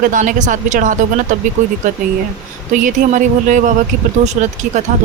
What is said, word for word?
दाने के साथ भी चढ़ा दोगे ना तब भी कोई दिक्कत नहीं है। तो ये थी हमारी भोले बाबा की प्रदोष व्रत की कथा।